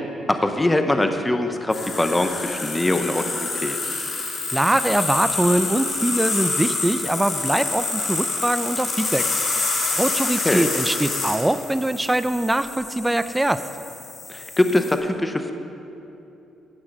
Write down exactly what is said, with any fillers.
Aber wie hält man als Führungskraft die Balance zwischen Nähe und Autorität? Klare Erwartungen und Ziele sind wichtig, aber bleib offen für Rückfragen und auch Feedback. Autorität okay. entsteht auch, wenn du Entscheidungen nachvollziehbar erklärst. Gibt es da typische